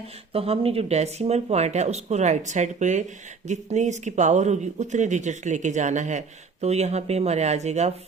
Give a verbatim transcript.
तो हमने जो डेसिमल पॉइंट है उसको राइट साइड पे जितनी इसकी पावर होगी उतने डिजिट लेके जाना है। तो यहाँ पे हमारे आ जाएगा